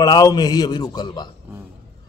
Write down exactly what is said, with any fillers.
पड़ाव में ही अभी रुकल बा।